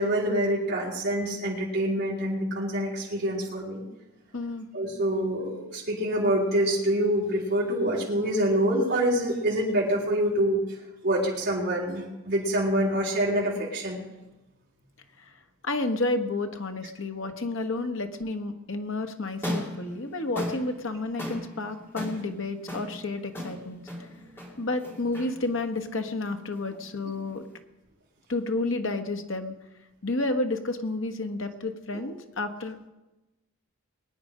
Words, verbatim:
level where it transcends entertainment and becomes an experience for me. Hmm. So, speaking about this, do you prefer to watch movies alone, or is it, is it better for you to watch it someone with someone or share that affection? I enjoy both honestly. Watching alone lets me im- immerse myself fully, while watching with someone I can spark fun debates or shared excitements. But movies demand discussion afterwards, so to truly digest them. Do you ever discuss movies in depth with friends after?